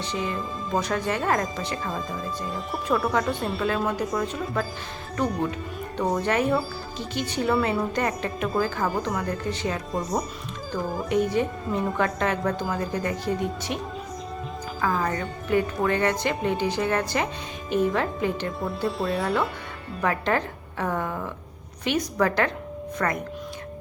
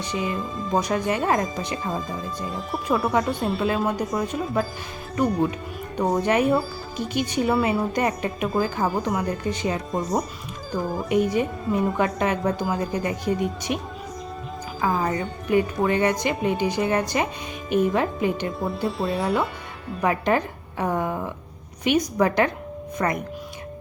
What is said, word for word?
পাশে বসার জায়গা আর এক পাশে খাবার দাবারের জায়গা। খুব ছোটোখাটো সিম্পলের মধ্যে করেছিল, বাট টু গুড। তো যাই হোক, কী কী ছিল মেনুতে একটা একটা করে খাবো, তোমাদেরকে শেয়ার করব। তো এই যে মেনু কার্ডটা একবার তোমাদেরকে দেখিয়ে দিচ্ছি। আর প্লেট পড়ে গেছে, প্লেট এসে গেছে। এইবার প্লেটের মধ্যে পড়ে গেল বাটার ফিশ বাটার ফ্রাই।